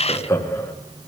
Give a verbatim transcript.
Stop.